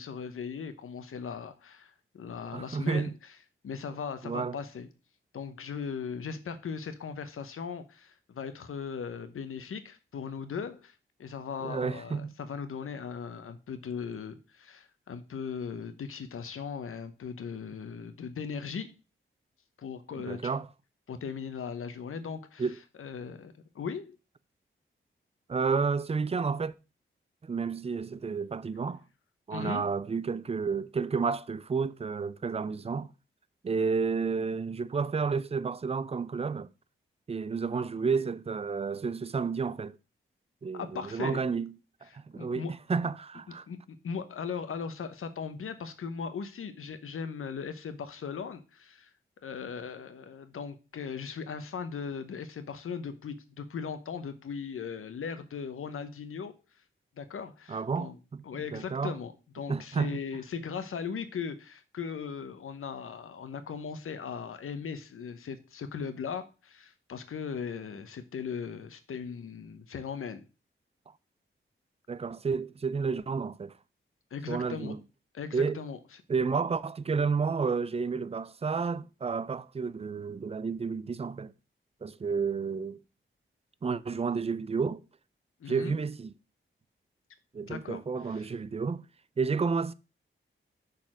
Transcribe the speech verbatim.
se réveiller et commencer la, la, la semaine, mais ça va, ça va Voilà. passer. Donc, je, j'espère que cette conversation va être euh, bénéfique pour nous deux et ça Ouais. va, ça va nous donner un, un peu de, un peu d'excitation et un peu de, de- d'énergie pour, que tu- D'accord. pour terminer la, la journée. Donc, Et euh, oui, euh, ce week-end, en fait, même si c'était fatigant, on mhm, a vu quelques, quelques matchs de foot euh, très amusants. Et je préfère le F C Barcelone comme club. Et nous avons joué cette, euh, ce, ce samedi, en fait. ah, Et nous avons parfait. gagné. Oui. Moi, moi- alors, alors ça, ça tombe bien parce que moi aussi j'ai- j'aime le F C Barcelone. Euh, donc, euh, je suis un fan de, de F C Barcelone depuis, depuis longtemps, depuis euh, l'ère de Ronaldinho. D'accord? Ah bon? Donc, oui, D'accord. exactement. Donc, c'est, c'est grâce à lui que, que euh, on a, on a commencé à aimer ce, cette- ce club-là parce que euh, c'était le, c'était un phénomène. D'accord. C'est, c'est une légende, en fait. C'est Ronaldinho. Exactement. Et, Exactement. et moi, particulièrement, euh, j'ai aimé le Barça à partir de, de l'année deux mille dix, en fait. Parce que en jouant à des jeux vidéo, j'ai vu Mhm. Messi. Il était très D'accord. fort dans les jeux vidéo. Et j'ai commencé